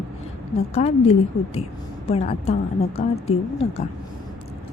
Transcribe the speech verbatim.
नकार दिले होते, पण आता नकार देऊ नका.